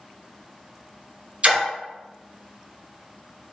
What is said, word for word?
(no speech)